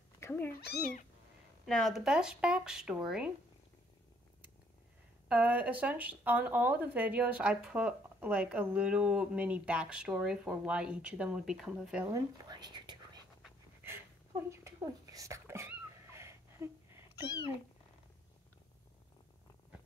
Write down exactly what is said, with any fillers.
Come here, come here. Now, the best backstory. Uh, essentially, on all the videos, I put, like, a little mini backstory for why each of them would become a villain. What are you doing? What are you doing? Stop it. Don't worry.